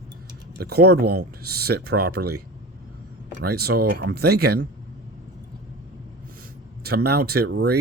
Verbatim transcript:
the cord won't sit properly, right? So I'm thinking to mount it right